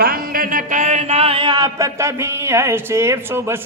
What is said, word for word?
भंग न करना आप कभी ऐसे शुभ